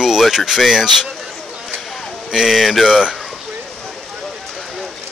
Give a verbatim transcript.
electric fans, and uh,